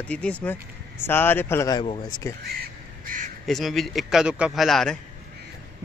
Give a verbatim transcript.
थी इसमें सारे फल गायब हो गए इसके। इसमें भी इक्का दुक्का फल आ रहे हैं।